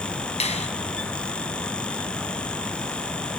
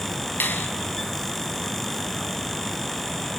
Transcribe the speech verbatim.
(no speech)